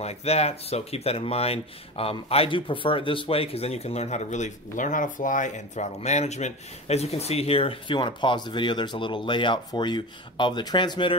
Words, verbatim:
like that, so keep that in mind. Um, I do prefer it this way because then you can learn how to really learn how to fly and throttle management. As you can see here, if you want to pause the video, there's a little layout for you of the transmitter.